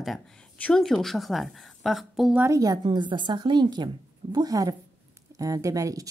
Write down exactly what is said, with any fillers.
Çünki uşaqlar, bax, bunları yadınızda saxlayın ki, bu hərf, deməli,